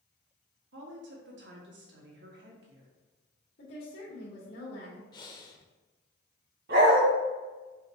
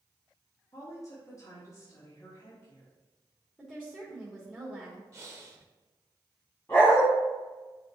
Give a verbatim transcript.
But there certainly was no lack